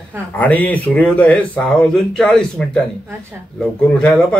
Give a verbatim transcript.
आणि सूर्योदय सहा वाजून चाळीस मिनिटांनी. लवकर उठायला पाहिजे.